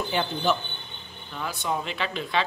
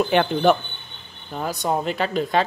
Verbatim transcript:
e tự động đó, so với các đời khác